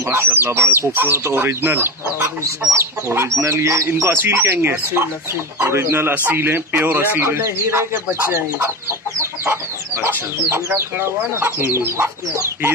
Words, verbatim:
माशाल्लाह बड़े खूबसूरत ओरिजिनल ओरिजिनल ये इनको असील कहेंगे। ओरिजिनल असील हैं, प्योर असील हैं। हीरे के बच्चे हैं। अच्छा, जो हीरा खड़ा हुआ ना।